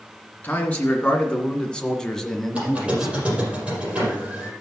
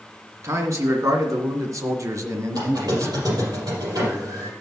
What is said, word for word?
Times he regarded the wounded soldiers and injured.